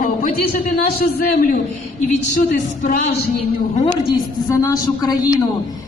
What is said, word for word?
потішити нашу землю і відчути справжню гордість за нашу країну.